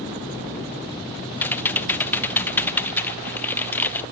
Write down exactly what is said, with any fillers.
(no speech)